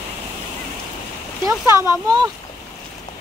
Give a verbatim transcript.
Tiyok, sama mo.